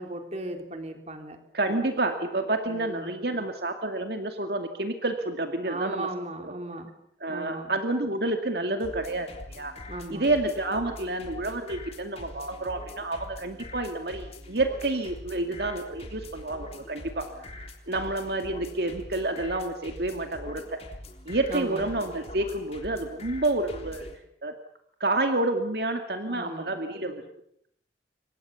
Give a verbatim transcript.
போட்டு இது பண்ணியிருப்பாங்க. கண்டிப்பா. இப்ப பார்த்தீங்கன்னா, ம். நெறைய நம்ம சாப்பிடுறது எல்லாமே என்ன சொல்றோம், அந்த கெமிக்கல் ஃபுட் அப்படிங்கிறது தான் நம்ம ஆமாமா, சாப்பிடுறோம். ஆமா, அ ஆமா. அது வந்து உடலுக்கு நல்லதும் கிடையாது இல்லையா? ஆமா. இதே அந்த கிராமத்துல அந்த உழவர்கள் கிட்ட நம்ம வாங்குறோம் அப்படின்னா, அவங்க கண்டிப்பா இந்த மாரி இயற்கை இதுதான் யூஸ் பண்ணுவாங்க அவங்க கண்டிப்பா. நம்மள மாரி இந்த கெமிக்கல் அதெல்லாம் அவங்க சேர்க்கவே மாட்டாங்க உரத்த. இயற்கை ஆமா. உரம்னு அவங்க சேர்க்கும்போது, அது ரொம்ப ஒரு அ காயோட உண்மையான தன்மை ஆமா. அப்பதான் வெளியில வருது.